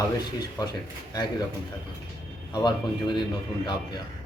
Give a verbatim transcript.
ডাবের শীষ খসে একই রকম থাকে, আবার পঞ্চমী দিন নতুন ডাব দেওয়া।